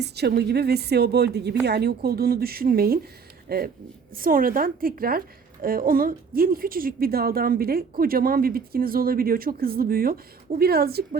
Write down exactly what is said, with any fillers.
çamı gibi ve Seoboldi gibi, yani yok olduğunu düşünmeyin. Ee, sonradan tekrar e, onu yeni küçücük bir daldan bile kocaman bir bitkiniz olabiliyor. Çok hızlı büyüyor. Bu birazcık